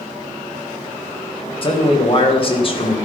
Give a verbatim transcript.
It's like a wireless instrument.